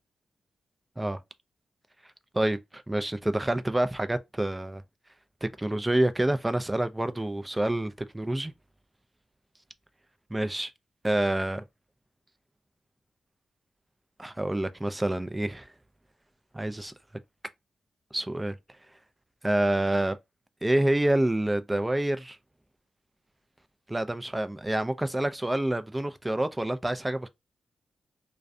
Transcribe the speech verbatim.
اه. طيب ماشي، انت دخلت بقى في حاجات آه، تكنولوجية كده، فانا اسألك برضو سؤال تكنولوجي. ماشي. أه هقول لك مثلا ايه. عايز اسألك سؤال. أه ايه هي الدوائر؟ لا ده مش ه... يعني ممكن اسألك سؤال بدون اختيارات، ولا انت عايز حاجة؟